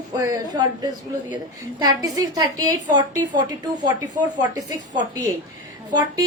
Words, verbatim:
short dress গুলো দিয়ে দেয় thirty six thirty eight forty forty two forty four forty six forty eight forty